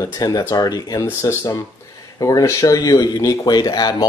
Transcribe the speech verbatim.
the tin that's already in the system. And we're going to show you a unique way to add multiple